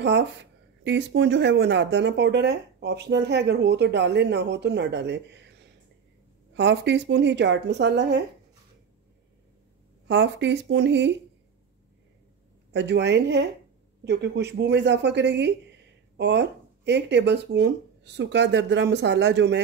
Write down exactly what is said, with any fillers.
Half tea spoon जो है वो अनारदाना पाउडर है, ऑप्शनल है, अगर हो तो डालें, ना हो तो ना डालें। हाफ टी स्पून ही चाट मसाला है, हाफ टी स्पून ही अजवाइन है जो कि खुशबू में इजाफा करेगी, और एक टेबल स्पून सूखा दरदरा मसाला जो मैं